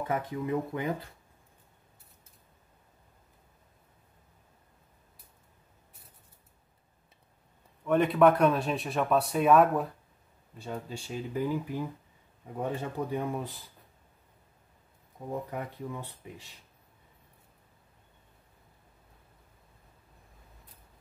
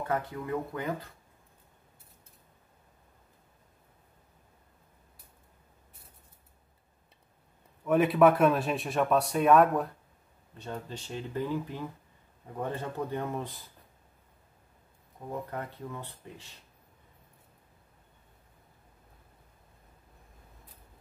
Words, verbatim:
colocar aqui o meu coentro. Olha que bacana, gente, eu já passei água, já deixei ele bem limpinho. Agora já podemos colocar aqui o nosso peixe.